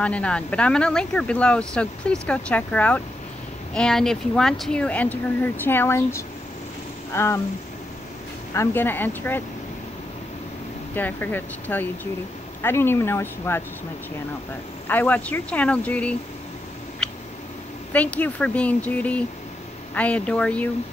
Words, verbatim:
on and on. But I'm going to link her below, so please go check her out. And if you want to enter her challenge, um, I'm going to enter it. Did I forget to tell you, Judy? I didn't even know if she watches my channel, but I watch your channel, Judy. Thank you for being Judy. I adore you.